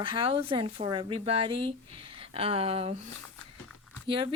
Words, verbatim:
house and for everybody. Uh, here we